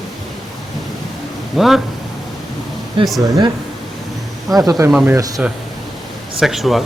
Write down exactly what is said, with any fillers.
No, jest źle, nie? Ale tutaj mamy jeszcze sexual